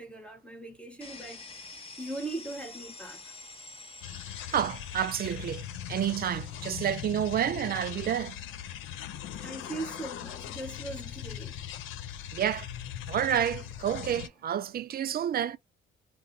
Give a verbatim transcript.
figure out my vacation, but you need to help me pack. Oh, absolutely. Anytime. Just let me know when and I'll be there. Thank you so much. This was great. Yeah. All right. Okay. I'll speak to you soon then.